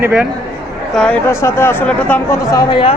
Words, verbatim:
নেবেন তা এটার সাথে আসলে এটার দাম কত চাও ভাইয়া?